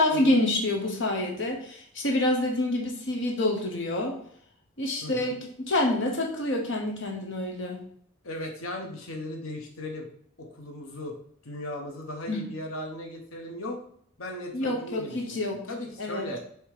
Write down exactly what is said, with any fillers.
Mesafı genişliyor bu sayede. İşte biraz dediğin gibi C V dolduruyor. İşte kendine takılıyor kendi kendine öyle. Evet, yani bir şeyleri değiştirelim. Okulumuzu, dünyamızı daha iyi bir yer haline getirelim. Yok. Ben network'e Yok yok hiç yok. Tabii ki Evet. şöyle.